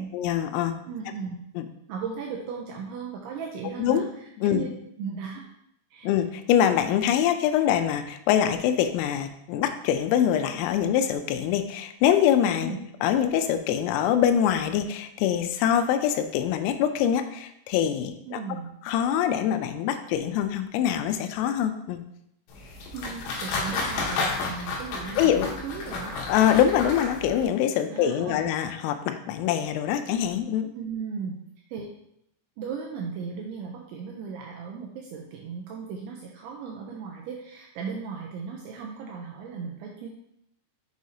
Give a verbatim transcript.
Nhờ ờ, Ừm, ừm, ừm. họ cũng thấy được tôn trọng hơn và có giá trị Cũng hơn nữa, đúng, giống như ừm. ừm, đó. Ừm, nhưng mà bạn thấy á, cái vấn đề mà quay lại cái việc mà bắt chuyện với người lạ ở những cái sự kiện đi, nếu như mà Ừm. ở những cái sự kiện ở bên ngoài đi, thì so với cái sự kiện mà networking á, thì nó có Ừm. khó để mà bạn bắt chuyện hơn hông? Cái nào nó sẽ khó hơn? Ừm. Ừm, thì bạn nói là về phần ví dụ như Ví là dụ đám cưới đồ á. ờ, đúng rồi, đúng rồi đó, kiểu, những cái sự kiện, gọi Ờ. là, họp mặt bạn bè đồ đó chẳng hạn, ừm. Ừm, thì đối với mình thì đương nhiên là bắt chuyện với người lạ ở một cái sự kiện công việc nó sẽ khó hơn ở bên ngoài chứ, tại bên ngoài thì nó sẽ hông có đòi hỏi là mình phải chuyên